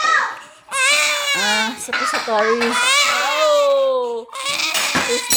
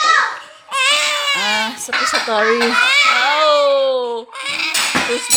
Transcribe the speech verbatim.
Ah, sa to sa Tori. Oh!